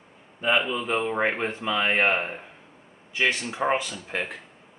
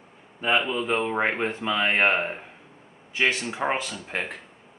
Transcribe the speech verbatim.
That will go right with my uh, Jason Carlson pick.